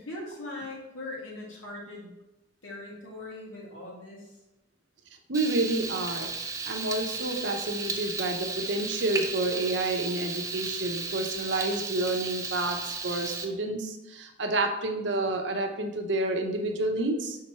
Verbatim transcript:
Feels like we're in a charted territory with all this. We really are. I'm also fascinated by the potential for A I in education, personalized learning paths for students, adapting the adapting to their individual needs.